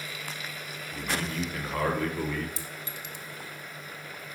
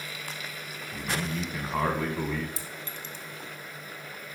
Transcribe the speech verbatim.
You mean you can hardly believe